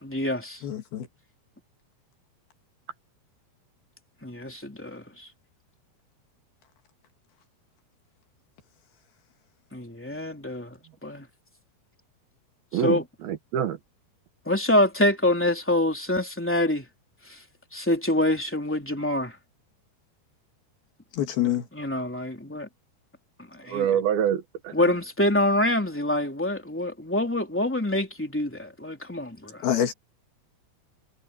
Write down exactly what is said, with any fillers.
Yes. Mm-hmm. Yes, it does. Yeah, it does. But so, mm, what's y'all take on this whole Cincinnati situation with Jamar? What you mean? You know, like what? Well, like I, what I'm spitting on Ramsey, like what, what, what would, what would make you do that? Like, come on, bro. I